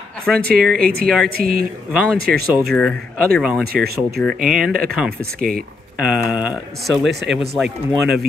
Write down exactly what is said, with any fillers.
Frontier, A T R T, volunteer soldier, other volunteer soldier, and a confiscate. Uh, so listen, it was like one of